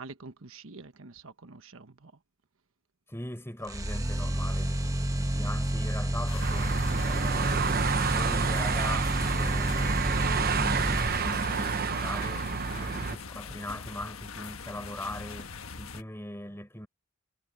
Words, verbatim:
male con cui uscire, che ne so, conoscere un po'. Sì, sì, trovi gente normale, anzi in realtà proprio ragazzi, squattrinati, ma anche chi inizia a lavorare i primi, le prime